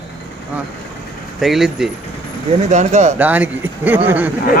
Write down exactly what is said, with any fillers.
తగిలిద్ది దానికా దానికి